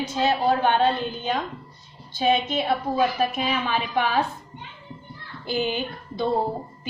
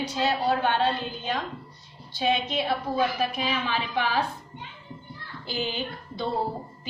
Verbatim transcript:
छः और बारह ले लिया। छः के अपवर्तक हैं हमारे पास एक, दो,